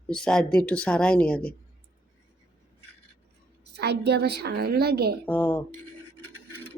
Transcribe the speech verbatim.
Side দিয়ে একটু সারাই নি আগে। সাইড দিয়ে আবার সারানো লাগে? ও